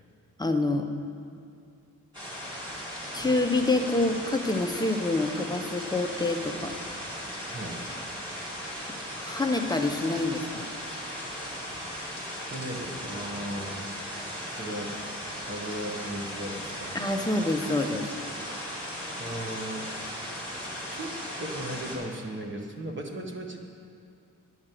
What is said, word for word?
あの中火でこう牡蠣の水分を飛ばす工程とか、うん、跳ねたりしないんですか？あ、そうですそうです。そんなバチバチバチ